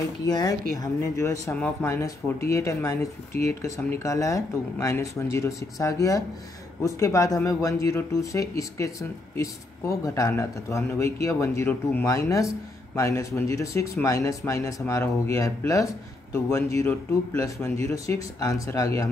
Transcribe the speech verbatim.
किया है कि हमने जो है सम of minus forty eight and minus fifty eight का सम निकाला है, तो माइनस वन जीरो सिक्स आ गया है। उसके बाद हमें वन जीरो टू से इसके इसको घटाना था, तो हमने वही किया, one zero to minus minus one zero six, minus minus हमारा हो गया है प्लस, तो one zero two plus one zero six answer आ गया।